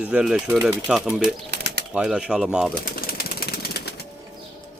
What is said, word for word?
Sizlerle şöyle bir takım bir paylaşalım abi.